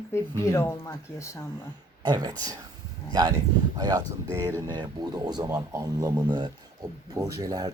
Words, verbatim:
Ve bir hmm. olmak yaşamlı. Evet. Yani hayatın değerini, burada o zaman anlamını, o projeler